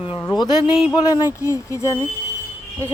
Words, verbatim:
রোদে নেই বলে নাকি কি জানি।